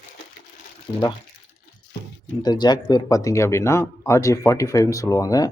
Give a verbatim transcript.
சரிங்களா? இந்த ஜாக் பேர் பார்த்தீங்க அப்படின்னா ஆர்ஜே ஃபார்ட்டி ஃபைவ்னு சொல்லுவாங்க.